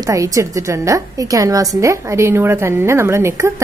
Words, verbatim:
തയ്ച്ചെടുത്തിട്ടുണ്ട്. ഈ ക്യാൻവാസിന്റെ അരിയിലൂടെ തന്നെ നമ്മൾ നെക്ക്